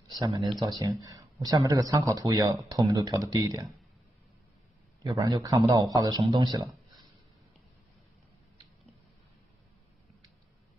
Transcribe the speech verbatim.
下面的造型，我下面这个参考图也要透明度调的低一点，要不然就看不到我画的什么东西了。